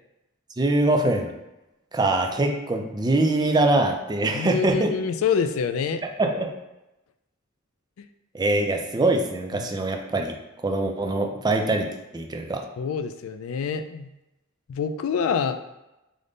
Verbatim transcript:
じゅうごふんか、結構ギリギリだなっていう。うーん、そうですよね。えー、いや、すごいですね。昔のやっぱり子供のバイタリティというか。そうですよね。僕は